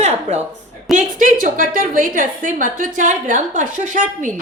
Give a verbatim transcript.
Approx. Next এই চোকারটার wait আসছে মাত্র চার গ্রাম পাঁচশো ষাট মিলি।